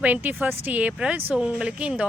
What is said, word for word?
Twenty first April. So உங்களுக்கு இந்த